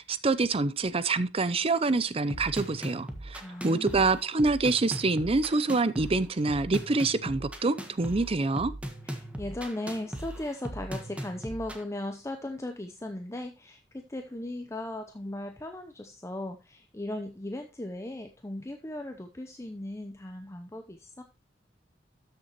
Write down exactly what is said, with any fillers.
스터디 전체가 잠깐 쉬어가는 시간을 가져보세요. 아. 모두가 편하게 쉴 수 있는 소소한 이벤트나 리프레시 방법도 도움이 돼요. 예전에 스터디에서 다 같이 간식 먹으며 수다 떤 적이 있었는데 그때 분위기가 정말 편안해졌어. 이런 이벤트 외에 동기부여를 높일 수 있는 다른 방법이 있어?